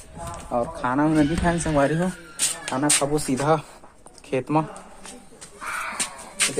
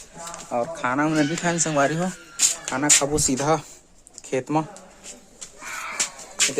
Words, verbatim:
और खाना उन्हें नहीं खाए संगवारी हो, खाना खाबो सीधा खेत में।